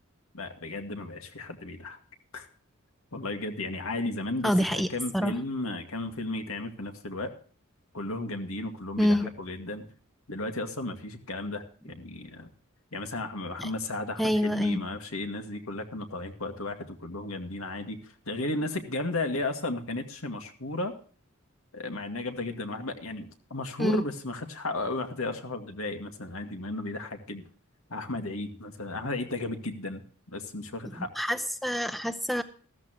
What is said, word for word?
بقى بجد ما بقاش في حد بيضحك. والله بجد يعني عادي زمان اه، دي بس كان حقيقة كام الصراحة. فيلم كام فيلم يتعمل في نفس الوقت، كلهم جامدين وكلهم امم. بيضحكوا جدا. دلوقتي اصلا ما فيش الكلام ده يعني. يعني مثلا محمد سعد، احمد ايوه، حلمي، ايوه. ما اعرفش ايه، الناس دي كلها كانوا طالعين في وقت واحد وكلهم جامدين عادي. ده غير الناس الجامده اللي هي اصلا ما كانتش مشهوره، مع انها جامده جدا. واحد بقى يعني مشهور امم. بس ما خدش حقه قوي، واحد زي اشرف عبد الباقي مثلا عادي، مع انه بيضحك جدا. احمد عيد مثلا، احمد عيد ده جامد جدا بس مش واخد حقه. حاسة حاسة